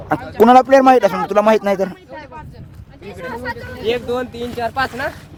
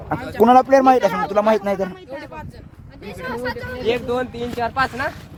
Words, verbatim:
कुणाला प्लेअर माहित असेल, तुला माहित नाही तर एक दोन तीन चार पाच ना